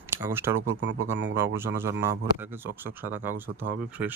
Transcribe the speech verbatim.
কাগজটার উপর কোনো প্রকার নোংরা আবর্জনা যেন না ভরে থাকে, চকচক সাদা কাগজ হতে হবে, ফ্রেশ